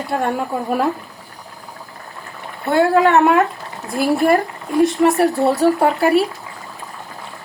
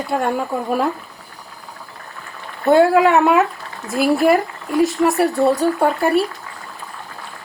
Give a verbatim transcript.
এটা রান্না করব না। হয়ে গেল আমার ঝিঙ্গের ইলিশ মাছের ঝোল ঝোল তরকারি।